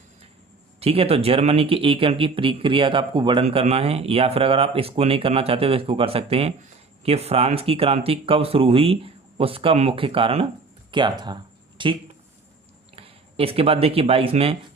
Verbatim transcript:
ठीक है। तो जर्मनी के एकीकरण की प्रक्रिया का आपको वर्णन करना है, या फिर अगर आप इसको नहीं करना चाहते तो इसको कर सकते हैं कि फ्रांस की क्रांति कब शुरू हुई, उसका मुख्य कारण क्या था। ठीक, इसके बाद देखिए बाईस में